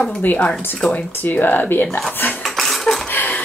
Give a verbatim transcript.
probably aren't going to uh, be enough.